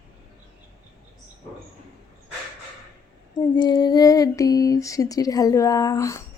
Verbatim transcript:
Ready সুজির হালুয়া।